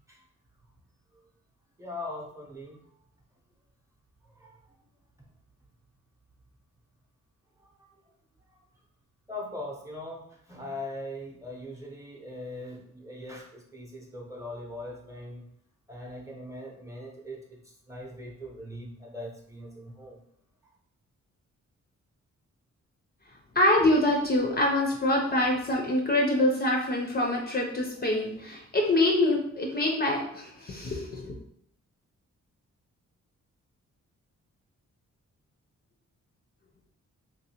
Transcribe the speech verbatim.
Yeah, oftenly. Of course, you know, I uh, usually uh, yes, species local olive oil spraying, and I can man- manage it. It's nice way to relieve the experience in home. I do that too. I once brought back some incredible saffron from a trip to Spain. It made me it made my